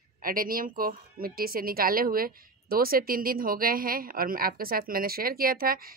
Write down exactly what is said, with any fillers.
adenium को मिट्टी से निकाले हुए दो से तीन दिन हो गए हैं और आपके साथ मैंने शेयर किया था